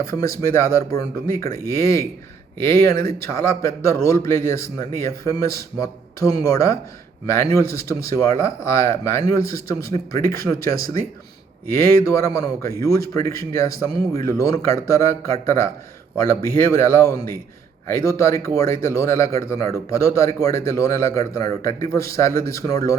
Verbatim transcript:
FMS మీద ఆధారపడి ఉంటుంది. ఇక్కడ ఏఐ ఏఐ అనేది చాలా పెద్ద రోల్ ప్లే చేస్తుందండి. ఎఫ్ఎంఎస్ మొత్తం కూడా మాన్యువల్ సిస్టమ్స్, ఇవాళ ఆ మాన్యువల్ సిస్టమ్స్ని ప్రిడిక్షన్ వచ్చేస్తుంది. ఏఐ ద్వారా మనం ఒక హ్యూజ్ ప్రిడిక్షన్ చేస్తాము. వీళ్ళు లోన్ కడతారా కట్టరా, వాళ్ళ బిహేవియర్ ఎలా ఉంది, ఐదో తారీఖు వాడైతే లోన్ ఎలా కడుతున్నాడు, పదో తారీఖు వాడైతే లోన్ ఎలా కడుతున్నాడు, థర్టీ ఫస్ట్ శాలరీ తీసుకునేవాడు లోన్